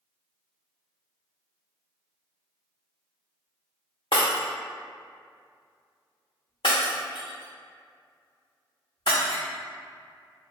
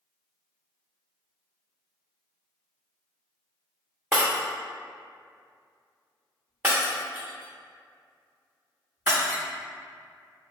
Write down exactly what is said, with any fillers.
(no speech)